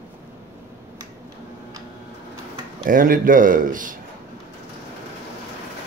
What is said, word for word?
And it does.